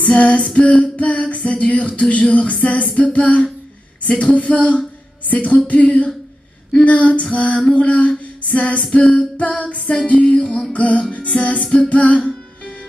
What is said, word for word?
Ça se peut pas que ça dure toujours, ça se peut pas. C'est trop fort, c'est trop pur, notre amour là. Ça se peut pas que ça dure encore, ça se peut pas.